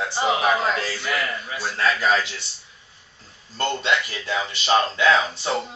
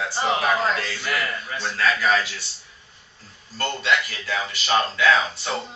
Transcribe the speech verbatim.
That's oh, back in the days when, when that guy just mowed that kid down, just shot him down. So. Mm-hmm.